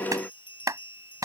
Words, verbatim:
(no speech)